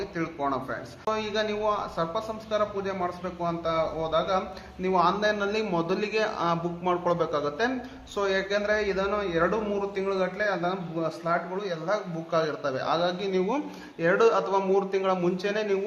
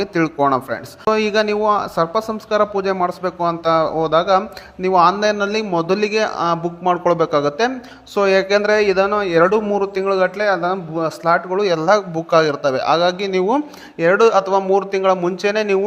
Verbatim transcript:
ತಿಳ್ಕೋಣ friends. So ಈಗ ನೀವು ಸರ್ಪ ಸಂಸ್ಕಾರ ಪೂಜೆ ಮಾಡಿಸ್ಬೇಕು ಅಂತ ಹೋದಾಗ ನೀವು ಆನ್ಲೈನಲ್ಲಿ ಮೊದಲಿಗೆ ಬುಕ್ ಮಾಡ್ಕೊಳ್ಬೇಕಾಗತ್ತೆ. ಸೊ ಯಾಕೆಂದರೆ ಇದನ್ನು ಎರಡು ಮೂರು ತಿಂಗಳಗಟ್ಟಲೆ ಅದನ್ನು ಸ್ಲಾಟ್ಗಳು ಎಲ್ಲ ಬುಕ್ ಆಗಿರ್ತವೆ. ಹಾಗಾಗಿ ನೀವು ಎರಡು ಅಥವಾ ಮೂರು ತಿಂಗಳ ಮುಂಚೆನೇ ನೀವು